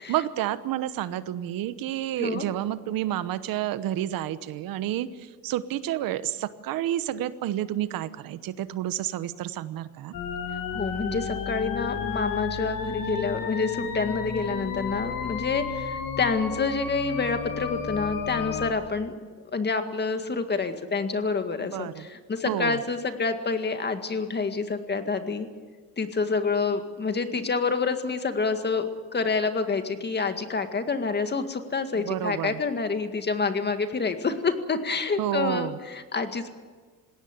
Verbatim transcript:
मग त्यात मला सांगा तुम्ही, की हो. जेव्हा मग तुम्ही मामाच्या घरी जायचे आणि सुट्टीच्या वेळेस सकाळी सगळ्यात पहिले तुम्ही काय करायचे? ते थोडंसं सविस्तर सांगणार का? हो, म्हणजे सकाळी ना मामाच्या घरी गेल्या म्हणजे सुट्ट्यांमध्ये गेल्यानंतर ना, म्हणजे त्यांचं जे काही वेळापत्रक होतं ना, त्यानुसार आपण म्हणजे आपलं सुरू करायचं त्यांच्याबरोबर असं. बरं. मग हो. सकाळचं सगळ्यात पहिले आजी उठायची सगळ्यात आधी. तिचं सगळं म्हणजे तिच्याबरोबरच मी सगळं असं करायला बघायचे, की आजी काय-काय करणार आहे? असं उत्सुकता असायची. काय-काय बरोबर. करणार आहे ही? तिच्या मागे-मागे फिरायचं. हो, अ, हो. आजीच